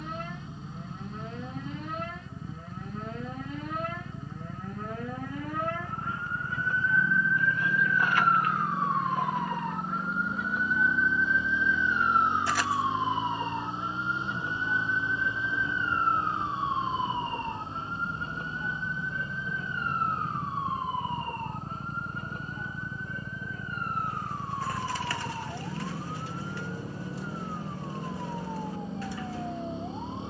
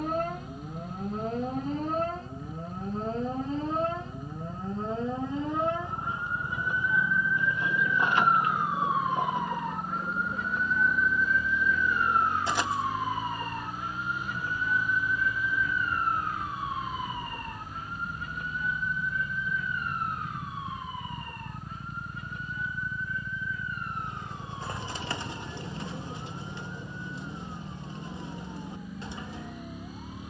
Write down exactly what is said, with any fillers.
(no speech)